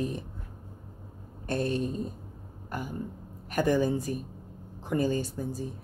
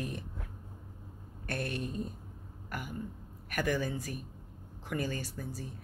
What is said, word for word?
a um, Heather Lindsay, Cornelius Lindsay.